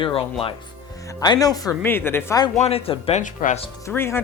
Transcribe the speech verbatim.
your own life. I know for me that if I wanted to bench press three hundred